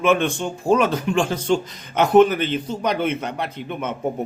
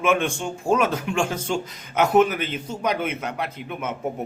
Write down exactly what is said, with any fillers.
乱的说，胡乱的乱的说，啊，或者呢，以数万多以上万起那么不不。